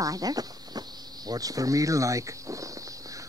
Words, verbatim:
Either. What's for me to like?